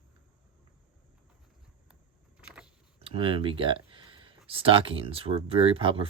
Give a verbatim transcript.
And we got stockings. Were very popular